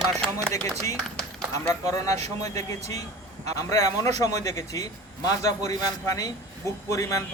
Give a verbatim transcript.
করোনার সময় দেখেছি, আমরা করোনার সময় দেখেছি, আমরা এমনও সময় দেখেছি মাজা পরিমাণ পানি, বুক পরিমাণ